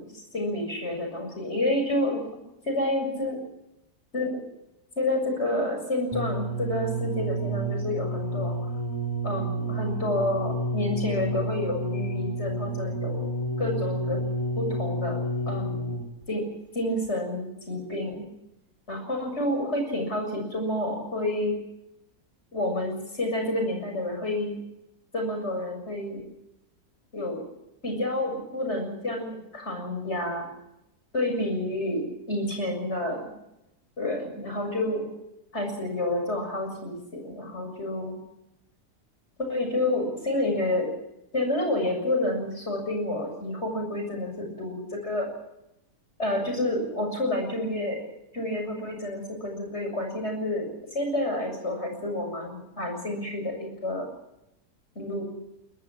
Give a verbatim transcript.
心理学的东西，因为就现在这这现在这个现状，这个世界的现状就是有很多，嗯，很多年轻人都会有抑郁症，或者有各种的不同的嗯精精神疾病，然后就会挺好奇，怎么会我们现在这个年代的人会这么多人会有比较不能这样抗压，对比于以前的人，然后就开始有了这种好奇心，然后就所以就心理学，反正我也不能说定我以后会不会真的是读这个，呃，就是我出来就业就业会不会真的是跟这个有关系，但是现在来说还是我蛮感兴趣的一个路。